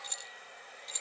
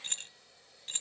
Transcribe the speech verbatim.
(no speech)